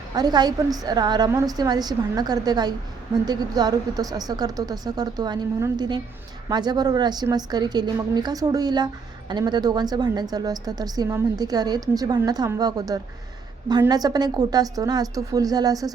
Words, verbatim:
अरे काही पण रा रमा नुसती माझ्याशी भांडणं करते, काही म्हणते की तू दारू पितोस, असं करतो तसं करतो, आणि म्हणून तिने माझ्याबरोबर अशी मस्करी केली. मग मी का सोडू हिला? आणि मग त्या दोघांचं भांडण चालू असतं. तर सीमा म्हणते की अरे तुमची भांडणं थांबवा अगोदर. भांडणाचा पण एक खोटा असतो ना, आज तो फुल झाला असं